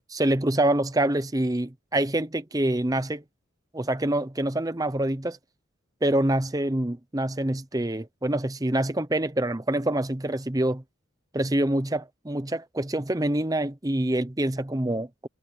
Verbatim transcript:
se le cruzaban los cables y hay gente que nace, o sea, que no, que no son hermafroditas, pero nacen, nacen, este, bueno, no sé si nace con pene, pero a lo mejor la información que recibió, recibió mucha, mucha cuestión femenina y él piensa como,